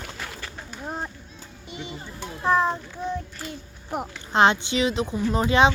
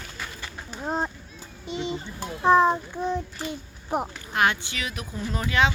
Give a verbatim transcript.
하고 싶어. 아, 지우도 공놀이 하고